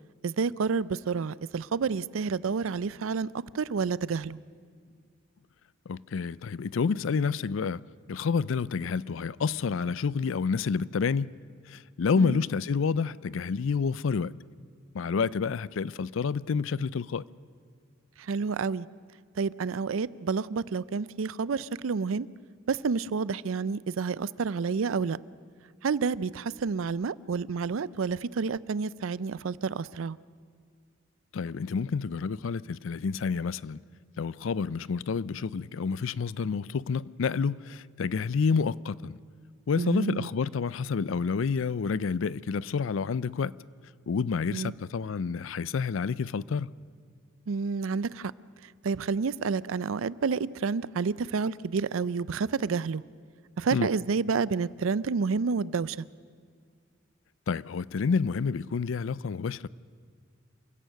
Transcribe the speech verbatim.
إزاي أقرر بسرعة إذا الخبر يستاهل أدوّر عليه فعلًا أكتر والّا أتجاهله؟ أوكي، طيب أنتِ ممكن تسألي نفسِك بقى الخبر ده لو تجاهلته هيأثّر على شغلي أو الناس اللي بتتابعني؟ لو ما لوش تأثير واضح تجاهليه ووفّري وقتِك، مع الوقت بقى هتلاقي الفلترة بتتم بشكل تلقائي. حلو أوي. طيب أنا أوقات بالخبط لو كان في خبر شكله مهم بس مش واضح يعني إذا هيأثّر عليّا أو لأ. هل ده بيتحسن مع الم وال مع الوقت والّا في طريقة تانية تساعدني أفلتر أسرع؟ طيب أنتِ ممكن تجرّبي قاعدة التلاتين ثانية مثلًا، لو الخبر مش مرتبط بشغلِك أو ما فيش مصدر موثوق نق نقله تجاهليه مؤقتًا، وصنّفي الأخبار طبعًا حسب الأولوية وراجعي الباقي كده بسرعة لو عندِك وقت، وجود معايير إمم. ثابتة طبعًا هيسهّل عليكِ الفلترة. إمم، عندك حق. طيب خلّيني أسألك، أنا أوقات بالاقي trend عليه تفاعل كبير أوي وباخاف أتجاهله. أفرّق إمم. إزاي بقى بين الtrend المهم والدوشة؟ طيب هو الترند المهم بيكون ليه علاقة مباشرة